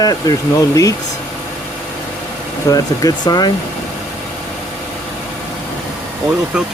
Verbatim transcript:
There's no leaks, so that's a good sign. Oil filter